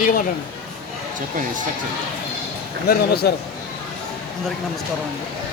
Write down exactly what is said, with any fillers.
చెప్పండి. అందరికీ నమస్కారం అందరికీ నమస్కారం అండి.